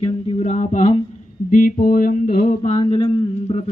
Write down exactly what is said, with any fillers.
तीव्रापहं दीपोऽयं दहो पांदलं